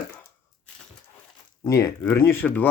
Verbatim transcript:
Ні, верніше два.